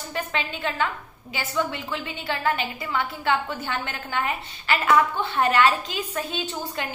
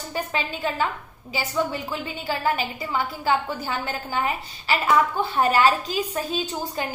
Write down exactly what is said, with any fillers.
पे स्पेंड नहीं करना, गेस वर्क बिल्कुल भी नहीं करना, नेगेटिव मार्किंग का आपको ध्यान में रखना है एंड आपको हायरार्की सही चूज करनी